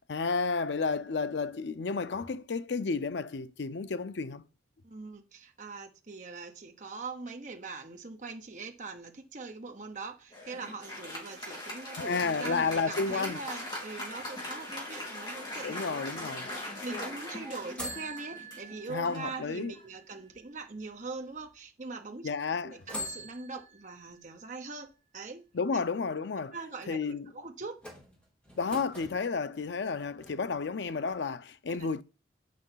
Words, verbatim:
À, vậy là là là chị nhưng mà có cái cái cái gì để mà chị chị muốn chơi bóng chuyền hông? Ừm, à, vì là chị có mấy người bạn xung quanh chị ấy toàn là thích chơi cái bộ môn đó, thế là họ rủ và chị cũng thử tham À, gia một là là cảm xung thấy, quanh. ơ, ừ, nó cũng khá là thú vị và nó hữu Đúng ích. rồi, đúng rồi. Mình cũng muốn thay đổi thói quen đi ấy, tại vì Hông, hợp yoga thì lý. mình, ờ, cần tĩnh lặng nhiều hơn, đúng không? Nhưng mà bóng chuyền Dạ. lại cần sự năng động và dẻo dai hơn. Đấy, Đúng rồi, đúng rồi, đúng rồi. nó, gọi là, đột Thì phá một chút. đó, chị thấy là chị thấy là chị bắt đầu giống em rồi đó, là em vừa